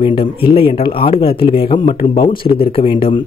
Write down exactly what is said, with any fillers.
வேண்டும். இல்லை என்றால் ஆடுகளத்தில் வேகம் மற்றும் பவுன்ஸ் இருந்திருக்க வேண்டும்.